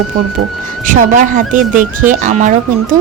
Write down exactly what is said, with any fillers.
পরবো। সবার হাতে দেখে আমারও কিন্তু